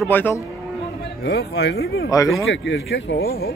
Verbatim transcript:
Baytal? Yok, aygır mı? Aygır mı? Erkek, erkek o. o.